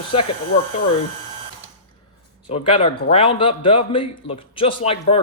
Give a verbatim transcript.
a second to work through. So we've got our ground up dove meat. Looks just like burger.